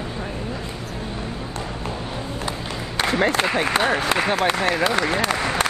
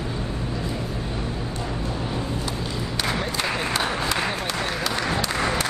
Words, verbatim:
She makes it take lunch because nobody's made it over yet.